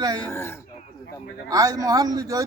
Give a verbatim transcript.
आज মহান বিজয়